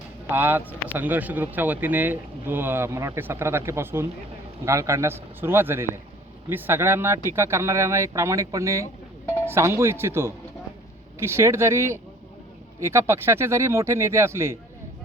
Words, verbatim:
आज संघर्ष ग्रुपच्या वतीने दो मला वाटते सतरा तारखेपासून गाळ काढण्यास सुरुवात झालेली आहे. मी सगळ्यांना टीका करणाऱ्यांना एक प्रामाणिकपणे सांगू इच्छितो की शेठ जरी एका पक्षाचे जरी मोठे नेते असले